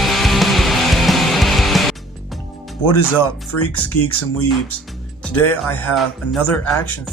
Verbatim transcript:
What is up, freaks, geeks, and weebs? Today I have another action